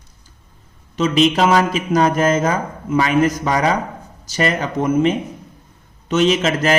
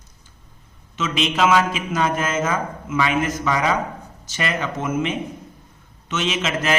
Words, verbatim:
तो डी का मान कितना आ जाएगा, माइनस बारह, छः अपोन में, तो ये कट जाएगा